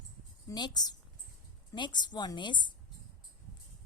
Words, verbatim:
Next, next one is